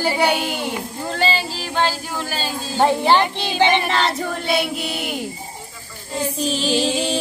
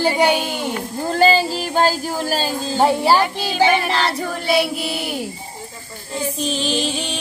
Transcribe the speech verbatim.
गई झूलेंगी भाई झूलेंगी, भैया की बहना झूलेंगी।